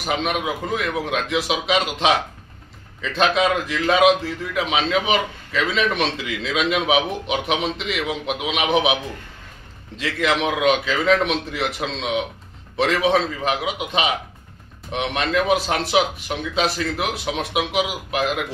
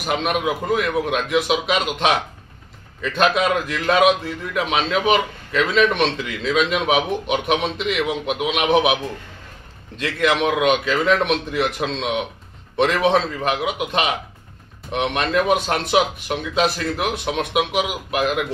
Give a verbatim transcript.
सामना रखलु एवं राज्य सरकार तथा एठाकार जिलार दुई दुईटा मान्यवर कैबिनेट मंत्री निरंजन बाबू अर्थमंत्री एवं पद्मनाभ बाबू जे कि आमर कैबिनेट मंत्री अछन परिवहन विभाग तथा मान्यवर सांसद संगीता सिंह दो समस्त